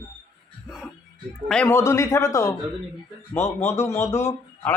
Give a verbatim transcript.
এই মধু নিতে হবে তো, মধু মধু